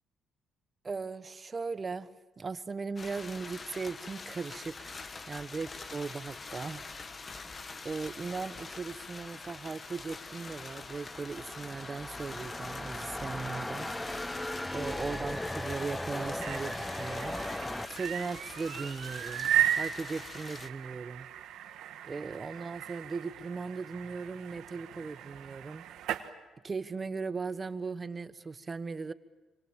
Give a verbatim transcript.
Eee, şöyle, aslında benim biraz müzik zevkim karışık. Yani direkt çorba hatta. Eee, inan içerisinde mesela Hayko Cepkin de var. Direkt böyle isimlerden söyleyeceğim müzisyenlerden. Eee, oradan kızları yakalarsın diye düşünüyorum. Sezen Aksu da dinliyorum. Hayko Cepkin de dinliyorum. Eee, ondan sonra Dedip Liman da dinliyorum. Metallica da dinliyorum. Keyfime göre bazen bu hani sosyal medyada